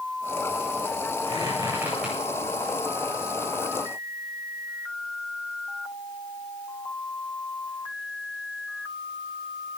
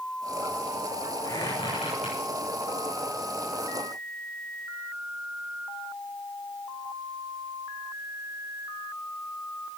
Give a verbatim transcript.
(no speech)